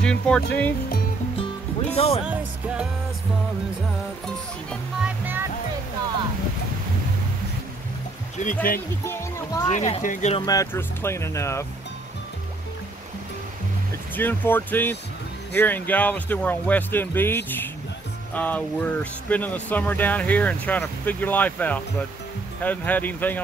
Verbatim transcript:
June fourteenth. Where are you going? My mattress off. Jenny can't, Jenny can't get her mattress clean enough. It's June fourteenth here in Galveston. We're on West End Beach. Uh, we're spending the summer down here and trying to figure life out, but hadn't had anything